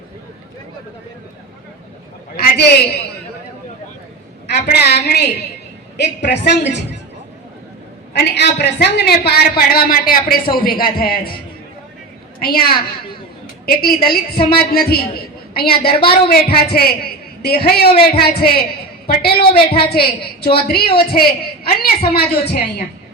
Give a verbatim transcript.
આજે આપણા આંગણે એક પ્રસંગ છે અને આ પ્રસંગને પાર પાડવા માટે આપણે સૌ ભેગા થયા છે. અહીંયા એકલી દલિત સમાજ નથી, અહીંયા દરબારો બેઠા છે, દેહૈયો બેઠા છે, પટેલો બેઠા છે, ચૌધરીઓ છે, અન્ય સમાજો છે. અહીંયા